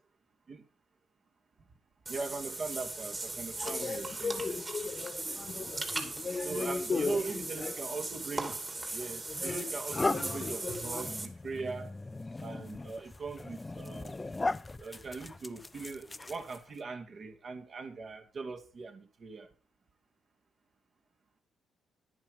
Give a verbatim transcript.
You, yeah, I understand that part. I can understand what you're saying. So, and you know, intelligence can also bring, yes, it can also bring spirit of trust with prayer, and uh, it comes with, uh, uh, it can lead to feeling, one can feel angry, ang- anger, jealousy, and betrayal.